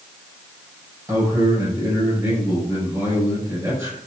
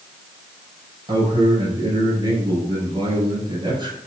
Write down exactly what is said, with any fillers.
outer and inner mingled in violent and